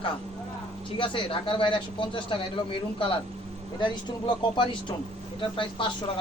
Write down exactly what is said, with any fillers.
টাকা, ঠিক আছে। ঢাকার বাইরে একশো পঞ্চাশ টাকা। এটা হলো মেরুন কালার, এটার স্টোনগুলো কপার স্টোন, এটার প্রাইস পাঁচশো টাকা।